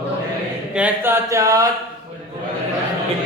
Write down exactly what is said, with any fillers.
कैसा चाँद